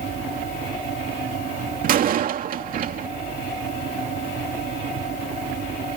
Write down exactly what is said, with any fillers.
(no speech)